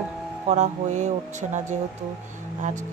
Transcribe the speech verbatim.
করা হয়ে উঠছে না, যেহেতু আজকে